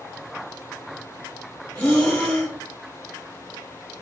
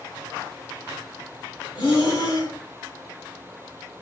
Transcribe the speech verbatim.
(no speech)